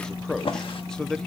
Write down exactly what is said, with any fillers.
approach so that